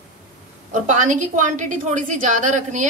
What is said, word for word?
और पानी की क्वांटिटी थोड़ी सी ज्यादा रखनी है